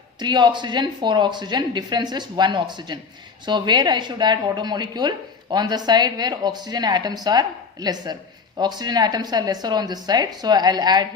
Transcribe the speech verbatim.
three oxygen, four oxygen, difference is one oxygen. So where I should add water molecule? On the side where oxygen atoms are lesser. Oxygen atoms are lesser on this side, so I'll add